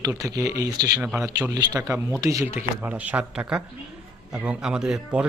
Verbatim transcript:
উত্তর থেকে এই স্টেশনের ভাড়া চল্লিশ টাকা, মতিঝিল থেকে ভাড়া ষাট টাকা এবং আমাদের পরের